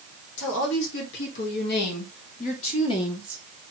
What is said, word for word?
Tell all these good people your name, your two names.